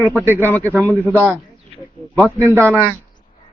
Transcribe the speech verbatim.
ಪಟ್ಟಿ ಗ್ರಾಮಕ್ಕೆ ಸಂಬಂಧಿಸಿದ ಬಸ್ ನಿಲ್ದಾಣ